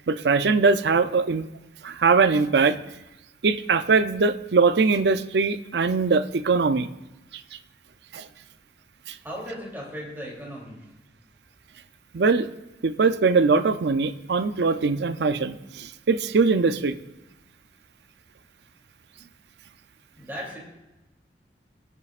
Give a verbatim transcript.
But fashion does have a, im- have an impact. It affects the clothing industry and the economy. How does it affect the economy? Well, people spend a lot of money on clothing and fashion. It's huge industry. That's it.